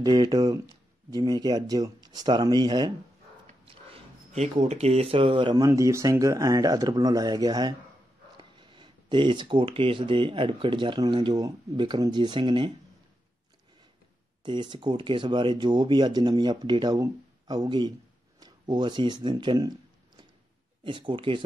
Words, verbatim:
Date ਜਿਵੇਂ ਕਿ ਅੱਜ ਸਤਾਰਾਂ ਮਈ ਹੈ। ਇਹ court case Ramandeep Singh and other ਵੱਲੋਂ ਲਾਇਆ ਗਿਆ ਹੈ ਤੇ ਇਸ ਕੋਰਟ ਕੇਸ ਦੇ ਐਡਵੋਕੇਟ ਜਨਰਲ ਨੇ ਜੋ ਬਿਕਰਮਜੀਤ ਸਿੰਘ ਨੇ। ਤੇ ਇਸ कोर्ट केस बारे जो भी अज नवी अपडेट आऊ आऊगी वो असी इस दिन इस कोर्ट केस